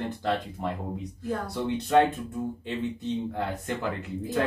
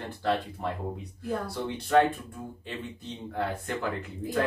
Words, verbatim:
touch with my hobbies. Yeah. So we try to do everything uh, separately. We try